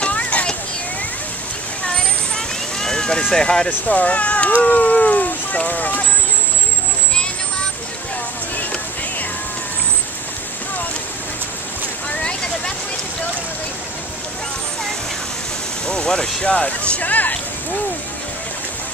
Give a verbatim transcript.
Star right here. You say hi to everybody. Everybody say hi to Star. Oh, woo, Star. God, and Noelle too. All right, now the best way to build a relationship with the dog. Oh, what a shot. What a shot. Woo.